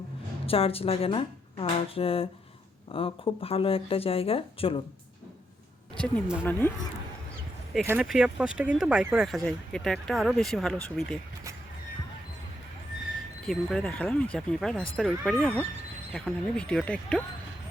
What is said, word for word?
Charge লাগে না, আর খুব ভালো একটা জায়গা। চলুন হচ্ছে নির্মাণানি, এখানে ফ্রি অফ কস্টে কিন্তু বাইকও রাখা যায়, এটা একটা আরও বেশি ভালো সুবিধে। কেমন করে দেখালাম, এই যে আমি এবার রাস্তার ওই পারে যাবো। এখন আমি ভিডিওটা একটু